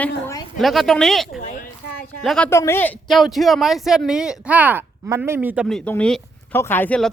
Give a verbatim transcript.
แล้วก็ตรงนี้แล้วก็ตรงนี้เจ้าเชื่อไหมเส้นนี้ถ้ามันไม่มีตำหนิตรงนี้เขาขายเส้นละ